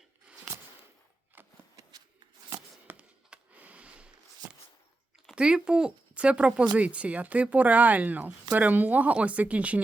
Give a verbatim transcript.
Типу, це пропозиція, типу реально перемога, ось закінчення